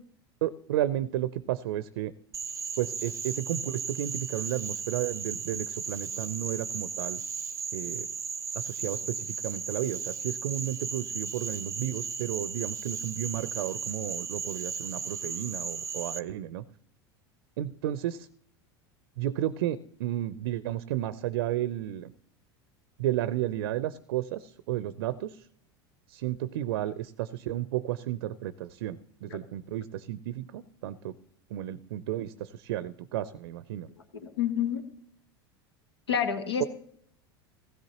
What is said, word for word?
realmente lo que pasó es que pues es, ese compuesto que identificaron en la atmósfera de, de, del exoplaneta no era como tal eh, asociado específicamente a la vida. O sea, sí es comúnmente producido por organismos vivos, pero digamos que no es un biomarcador como lo podría ser una proteína o, o A D N, ¿no? Entonces, yo creo que, mm, digamos que más allá del, de la realidad de las cosas o de los datos, siento que igual está asociado un poco a su interpretación desde el punto de vista científico, tanto como en el punto de vista social, en tu caso, me imagino. Ujú. Claro, y es,